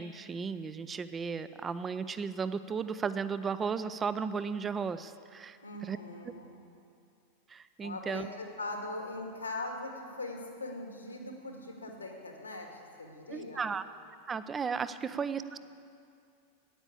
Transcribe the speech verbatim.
Enfim, a gente vê a mãe utilizando tudo, fazendo do arroz, sobra um bolinho de arroz. Um Então aprendizado em casa que foi expandido por dicas da internet, você diria? Exato, exato. É, acho que foi isso